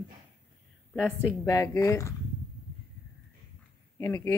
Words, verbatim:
plastic bag எனக்கு